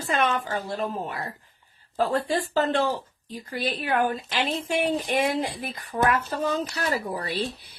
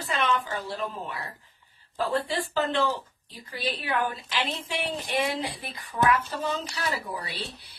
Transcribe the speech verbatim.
percent off or a little more. But with this bundle, you create your own. Anything in the craft along category